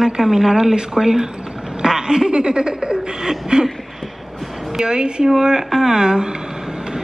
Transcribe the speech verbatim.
a caminar a la escuela. Ah. Y hoy sí voy a